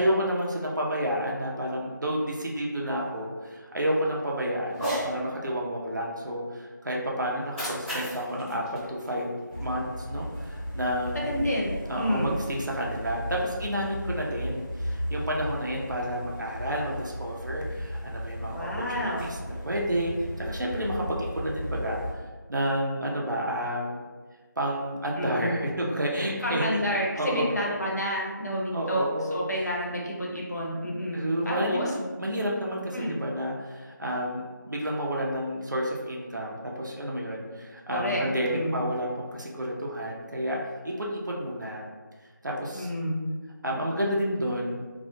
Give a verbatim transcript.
Ayoko naman silang pabayaan na parang though desidido na ako, ayoko nang pabayaan, parang nakatiwangwang lang. So, kahit papaano nakapag-spend ako ng apat to five months, no? Na Tagal din. uh, Mm. mag-stay sa kanila. Tapos ginamit ko na din yung panahon na yun para mag-aral, mag-discover, ano ba yung mga Wow. opportunities na pwede. Tsaka syempre makapag-ipon na din baga ng ano ba, um, pang-andar. Yung kay- Pang-andar. Kasi may Oo. plano ka na na huminto. Oo. So, kailangan nag-ipon-ipon. Mm-mm. True. Parang Tapos, mas- mahirap naman kasi, di ba, na um, biglang mawalan ng source of income. Tapos, yun naman yun. Um, Correct. pandemic pa, wala pong kasiguraduhan. Kaya, ipon-ipon muna. Tapos, Mm. um, ang maganda din doon,